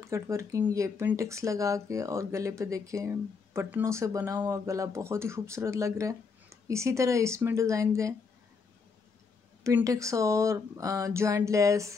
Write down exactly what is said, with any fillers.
Cut working ये pintucks लगा के, और गले पे देखें बटनों से बना हुआ गला बहुत ही खूबसूरत लग रहा है। इसी तरह इसमें डिज़ाइन हैं पिनटेक्स और जॉइंट लेस